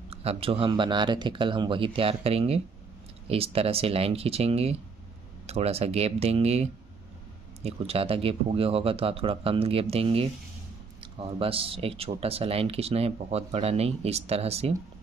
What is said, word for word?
अब जो हम बना रहे थे कल हम वही तैयार करेंगे। इस तरह से लाइन खींचेंगे, थोड़ा सा गैप देंगे, ये कुछ ज़्यादा गैप हो गया होगा तो आप थोड़ा कम गैप देंगे और बस एक छोटा सा लाइन खींचना है, बहुत बड़ा नहीं। इस तरह से